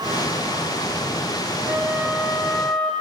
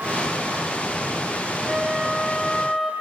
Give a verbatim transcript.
(no speech)